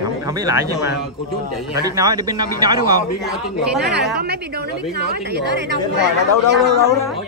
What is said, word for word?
Không, không biết lại nhưng mà cô chú chị phải biết nói, biết nó biết nói đúng không? Chị nói là có mấy video nó biết nói, tại vì tới đây đông quá. Đâu đâu đâu đâu.